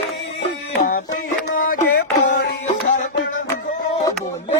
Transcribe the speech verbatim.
ਪਾਪੀ ਮਾਗੇ ਪਾਣੀ ਸਰਬਣ ਕੋ ਬੋਲੇ